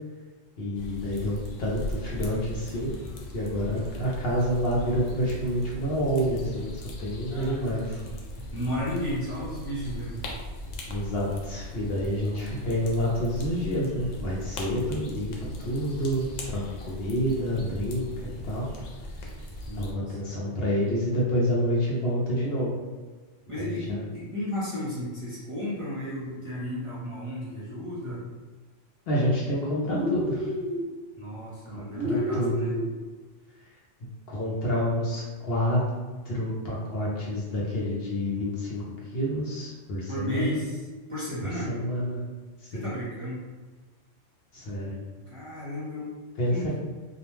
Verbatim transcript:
E daí botaram pro filhote assim, e agora a casa lá vira praticamente uma O N G, assim, só tem os animais. Não mora ninguém, só os bichos mesmo. Exato, e daí a gente fica indo lá todos os dias, né? Mais cedo, limpa tudo, troca comida, brinca e tal. Dá uma atenção pra eles e depois à noite volta de novo. Mas e, já... e com ração assim, vocês compram? Eu, tem aí alguma O N G que ajuda? A gente tem que comprar tudo. Nossa, mano, deve dar gasto, né? Comprar uns quatro pacotes daquele de vinte e cinco quilos por, por semana. Por mês? Por semana? Por semana. Você tá brincando? Sério. Caramba. Pensa